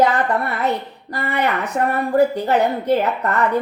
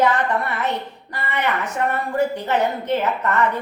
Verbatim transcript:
യാതമായി നാലാശ്രമം വൃത്തികളും കിഴക്കാതി